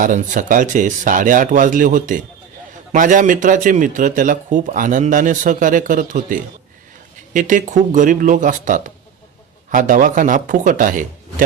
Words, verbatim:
कारण सकाळचे साडेआठ वाजले होते। माझ्या मित्राचे मित्र त्याला खूप आनंदाने सहकार्य करत होते। येथे खूप गरीब लोक असतात। हा दवाखाना फुकट आहे।